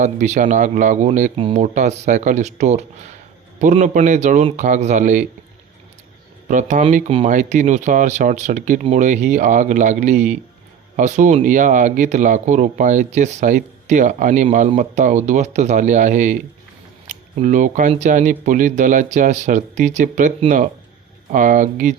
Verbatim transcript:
भीषण आग लागून एक मोठा सायकल स्टोअर पूर्णपणे जळून खाक झाले। प्राथमिक माहितीनुसार शॉर्ट सर्किटमुळे ही आग लागली असून या आगीत लाखो रुपयाचे साहित्य आणि मालमत्ता उद्ध्वस्त झाले आहे। लोकांच्या आणि पोलीस दलाच्या शर्थीचे प्रयत्न आगीच्या